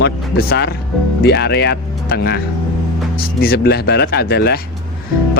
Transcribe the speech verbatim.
besar di area tengah. Di sebelah barat adalah